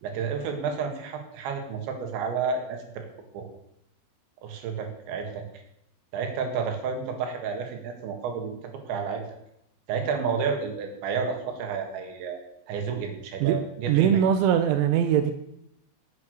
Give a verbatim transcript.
لكن افرض مثلا في حط حالة مسدس على الناس انت بتحبهم، اسرتك، عيلتك، ساعتها انت هتختار ان انت تضحي بالاف الناس في مقابل ان انت تبقي على عيلتك. ساعتها المواضيع المعيار الاخلاقي هي- هي- هيزوجن، مش هيبقى ليه ديت ليه قيمه. النظرة الأنانية دي؟